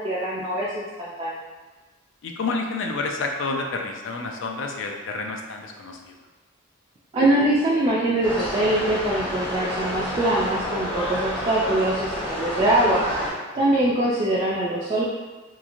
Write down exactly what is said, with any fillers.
la Tierra no es instantáneo. ¿Y cómo eligen el lugar exacto donde aterrizan una sonda si el terreno es tan desconocido? Analizan imágenes de satélite para encontrar zonas planas con pocos obstáculos y señales de agua. También consideran el sol.